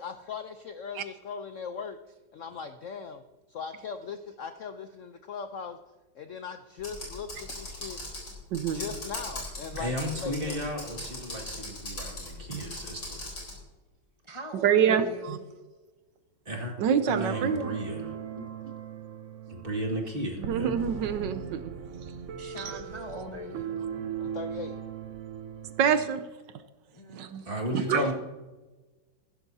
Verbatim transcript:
I saw that shit earlier scrolling at work, and I'm like, damn. So I kept listening. I kept listening to Clubhouse, and then I just looked at this shit mm-hmm. just now. And like, hey, I'm tweaking y'all. But she was like she could be like the kid sister. How? Bria. Yeah. Who you talking about, Bria? Bria. Bria Nakia. Sean, how old are you? I'm thirty-eight. Special. All right, what you talking?